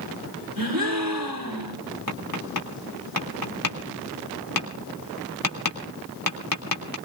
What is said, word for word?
(no speech)